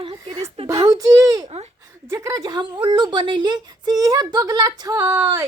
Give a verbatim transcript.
भौजी जकरा जे हम उल्लू बनैली से इहे दोगला छै।